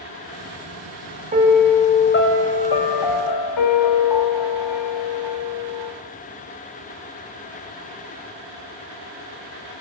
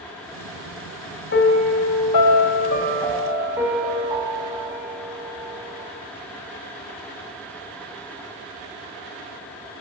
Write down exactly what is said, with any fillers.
(no speech)